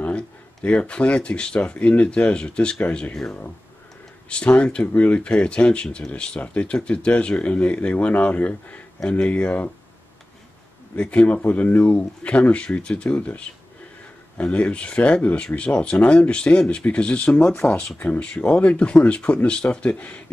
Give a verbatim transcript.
Right? They are planting stuff in the desert. This guy's a hero. It's time to really pay attention to this stuff. They took the desert and they, they went out here and they uh, they came up with a new chemistry to do this. And they, it was fabulous results. And I understand this because it's the mud fossil chemistry. All they're doing is putting the stuff that